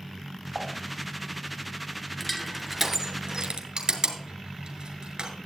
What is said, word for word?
(no speech)